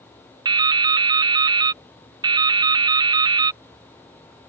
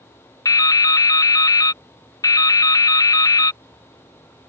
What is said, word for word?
(no speech)